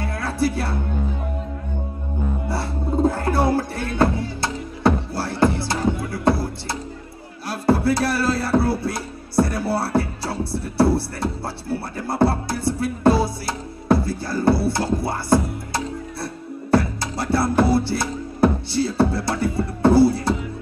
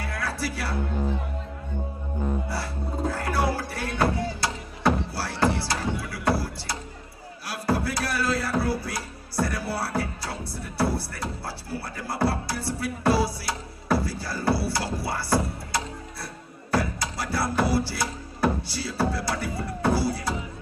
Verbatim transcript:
Madame Boji, she a couple body for the blue, yeah.